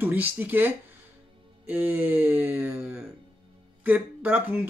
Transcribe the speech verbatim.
turistiche, e... che per appunto